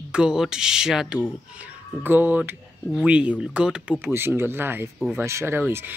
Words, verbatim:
God shadow, God will, God purpose in your life overshadow it.